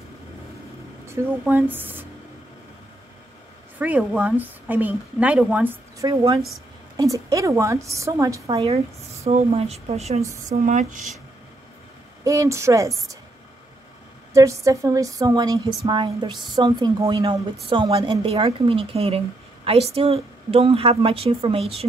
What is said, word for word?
two of wands, three of wands, I mean knight of wands, three of wands, and eight of wands. So much fire, so much passion, so much interest. There's definitely someone in his mind. There's something going on with someone and they are communicating. I still don't have much information